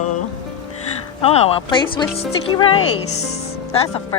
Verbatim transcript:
Oh, a place with sticky rice. That's a first.